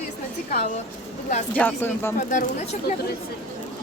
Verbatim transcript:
Цікаво. Будь ласка, дякую вам. Подаруночок для